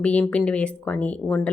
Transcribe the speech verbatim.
బియ్యం పిండి వేసుకొని ఉండలు